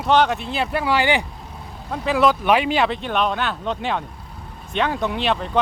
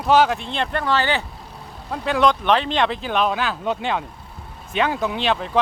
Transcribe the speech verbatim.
คอกับสิเงียบจังหน่อยเด้มันเป็นรถลอยเมียไปกินเหล้านะรถแนวนี่เสียงต้องเงียบไปก่อน